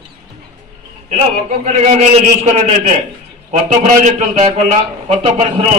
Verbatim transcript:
ఇలా ఒక్కొక్కటిగా కానీ చూసుకున్నట్టయితే కొత్త ప్రాజెక్టులు తేకుండా కొత్త పరిశ్రమలు